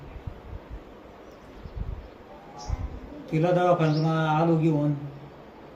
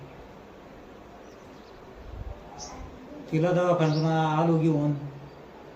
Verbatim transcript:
तिला दवाखान्यातून आलो घेऊन.